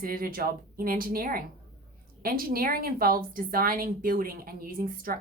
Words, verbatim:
considered a job in engineering. Engineering involves designing, building, and using structures